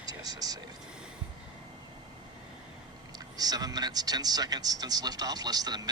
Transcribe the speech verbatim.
T S is saved. Seven minutes, ten seconds since liftoff, less than a minute.